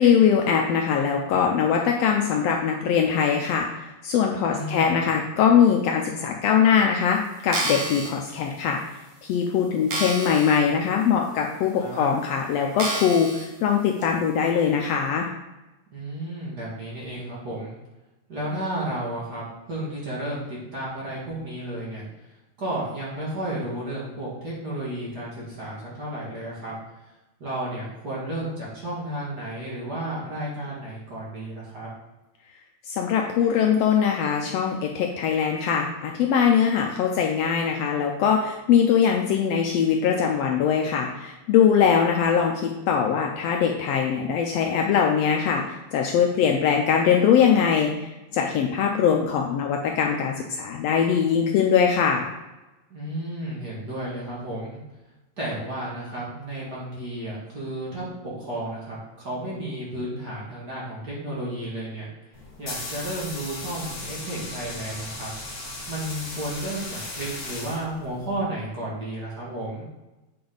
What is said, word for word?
รีวิวแอปนะคะแล้วก็นวัตกรรมสำหรับนักเรียนไทยค่ะส่วนพอดแคสต์นะคะก็มีการศึกษาก้าวหน้านะคะกับเด็กดีพอดแคสต์ค่ะที่พูดถึงเทรนด์ใหม่ๆนะคะเหมาะกับผู้ปกครองค่ะแล้วก็ครูลองติดตามดูได้เลยนะคะอืมแบบนี้นี่เองครับผมแล้วถ้าเราอะครับเพิ่งที่จะเริ่มติดตามอะไรพวกนี้เลยเนี่ยก็ยังไม่ค่อยรู้เรื่องพวกเทคโนโลยีการศึกษาสักเท่าไหร่เลยอะครับเราเนี่ยควรเริ่มจากช่องทางไหนหรือว่ารายการไหนก่อนดีล่ะครับสำหรับผู้เริ่มต้นนะคะช่อง เอดเทค ไทยแลนด์ ค่ะอธิบายเนื้อหาเข้าใจง่ายนะคะแล้วก็มีตัวอย่างจริงในชีวิตประจำวันด้วยค่ะดูแล้วนะคะลองคิดต่อว่าถ้าเด็กไทยเนี่ยได้ใช้แอปเหล่านี้ค่ะจะช่วยเปลี่ยนแปลงการเรียนรู้ยังไงจะเห็นภาพรวมของนวัตกรรมการศึกษาได้ดียิ่งขึ้นด้วยค่ะ อืมเห็นด้วยเลยครับผมแต่ว่านะครับในบางทีอะคือถ้าผู้ปกครองนะครับเขาไม่มีพื้นฐานทางด้านของเทคโนโลยีเลยเนี่ยอยากจะเริ่มดูช่อง เอดเทค ไทยแลนด์ นะครับมันควรเริ่มจากคลิปหรือว่าหัวข้อไหนก่อนดีล่ะครับผม